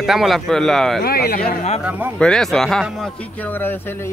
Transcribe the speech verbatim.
Estamos la, la, no, y la, la Ramón. Por eso, ajá. Estamos aquí, quiero agradecerle.